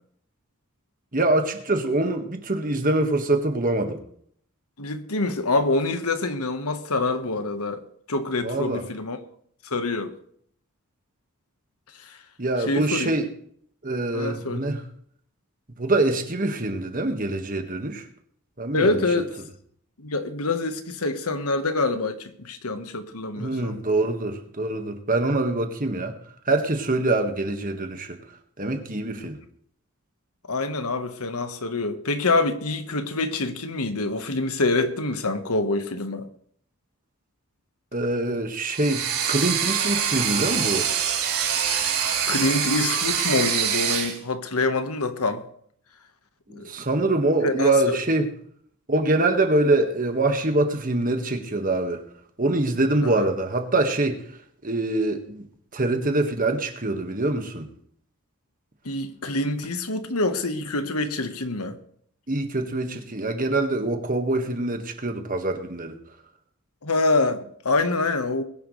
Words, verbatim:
Ya açıkçası onu bir türlü izleme fırsatı bulamadım. Ciddi misin? Abi onu izlese inanılmaz sarar bu arada. Çok retro bir Valla. film o. Sarıyor. Ya Şeyi bu sorayım. şey e, Ha, söyle. ne? Bu da eski bir filmdi değil mi? Geleceğe Dönüş. Ben mi Evet, yanlış evet. hatırlıyorum? Ya, biraz eski seksenlerde galiba çıkmıştı yanlış Hmm, hatırlamıyorsam. doğrudur, doğrudur. Ben ona bir bakayım ya. Herkes söylüyor abi Geleceğe Dönüşü. Demek ki iyi bir film. Aynen abi, fena sarıyor. Peki abi, iyi kötü ve çirkin miydi? O filmi seyrettin mi sen, Cowboy filmi? Ee, şey Clint Eastwood filmi değil mi bu? Clint Eastwood mu oynuyordu? Onu hatırlayamadım da tam. Sanırım o Fena ya sarıyor. şey o genelde böyle e, Vahşi Batı filmleri çekiyordu abi. Onu izledim bu Aha. arada. Hatta şey e, T R T'de filan çıkıyordu biliyor musun? İyi, Clint Eastwood mu yoksa iyi kötü ve çirkin mi? İyi, kötü ve çirkin. Ya genelde o kovboy filmleri çıkıyordu pazar günleri. Ha, aynen aynen o